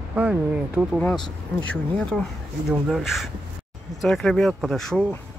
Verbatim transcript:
А нет, тут у нас ничего нету. Идем дальше. Итак, ребят, подошел